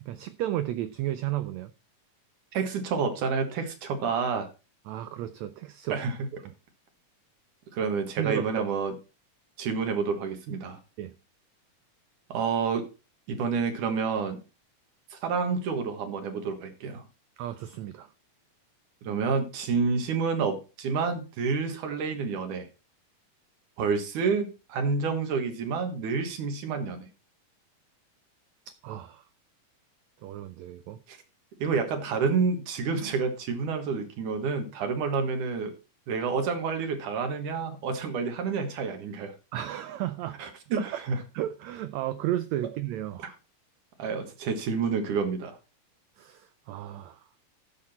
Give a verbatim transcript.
그러니까 식감을 되게 중요시 하나 보네요. 텍스처가 없잖아요, 텍스처가. 아, 그렇죠. 텍스처. 그러면 제가 이번에 한번 질문해 보도록 하겠습니다. 예. 어, 이번에는 그러면 사랑 쪽으로 한번 해보도록 할게요. 아, 좋습니다. 그러면 진심은 없지만 늘 설레이는 연애. 벌스 안정적이지만 늘 심심한 연애. 아, 좀 어려운데요, 이거. 이거 약간 다른, 지금 제가 질문하면서 느낀 거는 다른 말로 하면은 내가 어장 관리를 당하느냐, 어장 관리 하느냐의 차이 아닌가요? 아, 그럴 수도 있겠네요. 아, 제 질문은 그겁니다. 아,